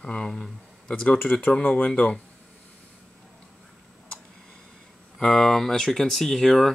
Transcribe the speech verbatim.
Um, let's go to the terminal window. Um, as you can see here,